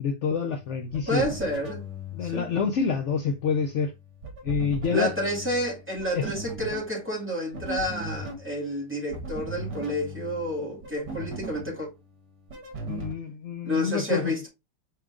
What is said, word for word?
de toda la franquicia. Puede ser. La, sí. la, la once y la doce puede ser. Eh, ya la trece, en la trece creo que es cuando entra el director del colegio, que es políticamente correcto. No sé no si has visto.